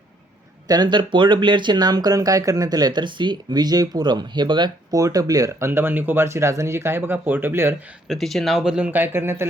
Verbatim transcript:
त्यानंतर पोर्ट ब्लेअरचे नामकरण काय करण्यात आलं आहे तर सी विजयपुरम. हे बघा पोर्ट ब्लेअर, अंदमान निकोबारची राजधानी जी काय बघा पोर्ट ब्लेअर, तर तिचे नाव बदलून काय करण्यात आले